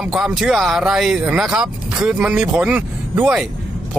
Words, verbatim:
ความเชื่ออะไรนะครับคือมันมีผลด้วย